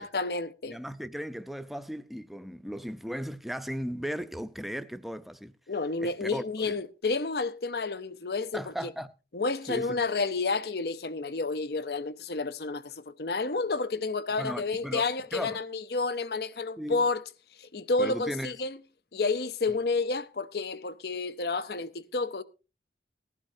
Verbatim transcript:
Y Exactamente. además que creen que todo es fácil y con los influencers que hacen ver o creer que todo es fácil. No, ni, Es me- ni, peor ni todavía. entremos al tema de los influencers porque Sí, muestran una sí. realidad que yo le dije a mi marido, oye, yo realmente soy la persona más desafortunada del mundo porque tengo cabras de Bueno, veinte pero años que claro, ganan millones, manejan un sí, Porsche y todo pero lo tú tienes, consiguen y ahí, según ellas, porque, porque trabajan en TikTok